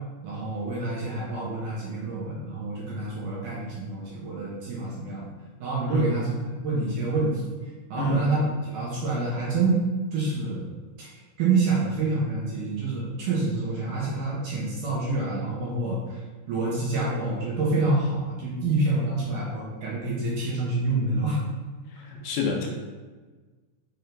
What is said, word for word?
然后我给他一些海报或者他几篇论文，然后我就跟他说我要干一个什么东西，我的计划怎么样，然后你会给他问你一些问题，然后回答他问题，然后出来的还真就是跟你想的非常非常接近，就是确实是我想，而且他遣词造句啊，然后包括逻辑架构啊，我觉得都非常好啊，就第一篇文章出来，我感觉可以直接贴上去用那种。是的，